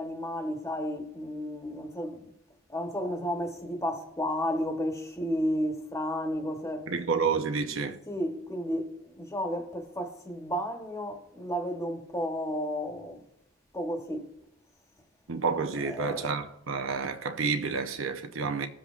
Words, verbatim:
animali, sai, mh, non so, non so come sono messi di pasquali o pesci strani, cose. Pericolosi, dici? Sì, quindi diciamo che per farsi il bagno la vedo un po', un po' così. Un po' così, beh, Eh, cioè, è capibile, sì, effettivamente.